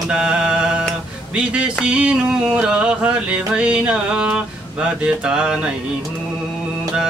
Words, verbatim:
विदेशी नु रहले होइन बाध्यता नै हुँदा